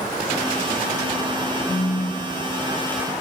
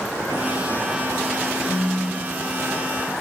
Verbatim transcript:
(no speech)